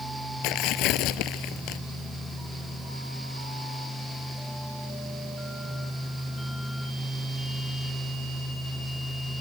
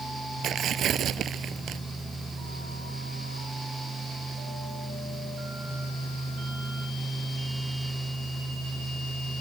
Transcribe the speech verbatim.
(no speech)